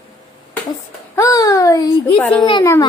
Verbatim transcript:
Oh, gising na naman.